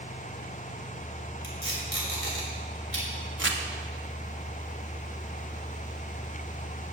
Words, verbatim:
(no speech)